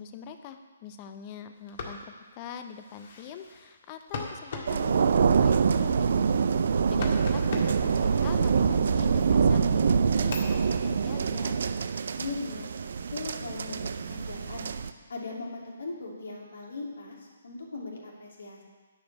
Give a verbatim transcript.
musim mereka, misalnya pengakuan terbuka di depan tim atau kesempatan untuk bermain dengan tetap mereka memiliki rasa ada momen tertentu yang paling pas untuk memberi apresiasi.